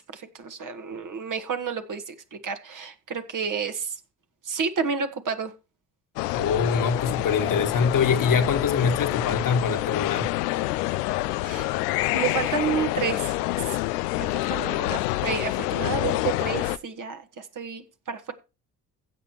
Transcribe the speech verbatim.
Perfecto, o sea, mm, mejor no lo pudiste explicar. Creo que es... Sí, también lo he ocupado. Oh, no, pues súper interesante. Oye, ¿y ya cuántos semestres te faltan para terminar? Me faltan tres. Eh, afortunadamente tres, sí, ya, ya estoy para afuera.